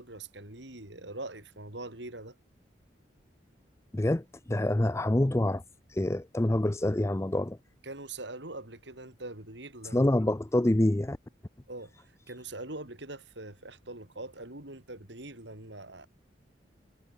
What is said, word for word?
دوجلاس كان ليه رأي في موضوع الغيرة ده. بجد ده انا هموت واعرف إيه تامن هجرس قال ايه عن الموضوع ده. كانوا سألوه قبل كده انت بتغير اصل انا لما. بقتضي بيه يعني. اه، كانوا سألوه قبل كده في في احدى اللقاءات، قالوا له انت بتغير لما